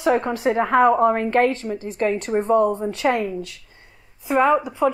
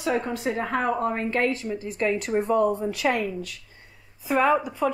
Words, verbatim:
also consider how our engagement is going to evolve and change. Throughout the project